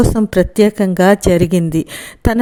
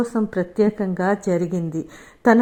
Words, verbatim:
కోసం ప్రత్యేకంగా జరిగింది. తన